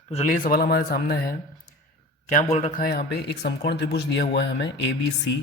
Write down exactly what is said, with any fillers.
तो चलिए सवाल हमारे सामने है, क्या बोल रखा है यहाँ पे, एक समकोण त्रिभुज दिया हुआ है हमें ए बी सी